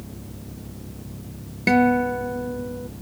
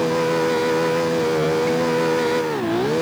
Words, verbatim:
(no speech)